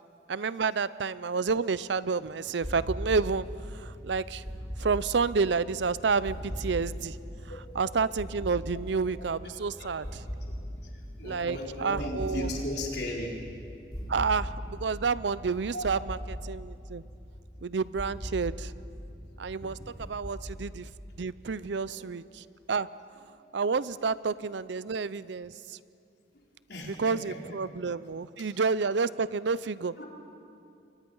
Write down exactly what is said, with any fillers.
I remember that time I was even a shadow of myself. I could not even, like, from Sunday like this, I'll start having P T S D. I'll start thinking of the new week. I'll be so sad. Like, What what ah, made it feel oh, so scary? ah, because that Monday we used to have marketing meeting with the branch head, and you must talk about what you did the, f- the previous week. Ah, I want to start talking, and there's no evidence. It becomes a problem. Oh. You just, you're just talking, no figure.